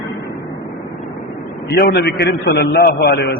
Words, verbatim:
یو نبی کریم صلی الله علیه